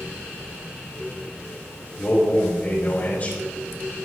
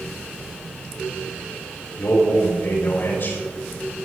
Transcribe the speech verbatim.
No home, hey, no answer.